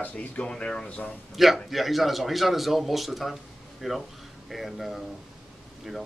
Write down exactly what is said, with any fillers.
So he's going there on his own? Yeah, yeah, he's on his own. He's on his own most of the time, you know, and, uh, you know,